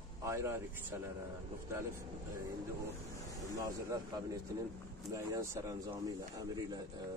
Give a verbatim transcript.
ayrı-ayrı küçələrə, müxtəlif e, indi o Nazirlər Kabinetinin müəyyən sərəncamı ilə, əmri ilə e,